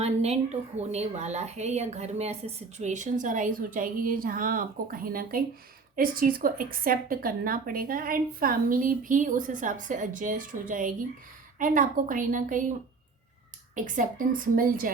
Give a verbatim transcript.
permanent होने वाला है, या घर में ऐसे सिचुएशंस अराइज हो जाएगी जहाँ आपको कहीं ना कहीं इस चीज़ को एक्सेप्ट करना पड़ेगा, एंड फैमिली भी उस हिसाब से एडजस्ट हो जाएगी, एंड आपको कहीं ना कहीं एक्सेप्टेंस मिल जाए